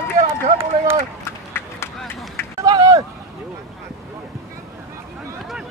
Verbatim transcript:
Kia làm chơi một lên rồi. Bác ơi.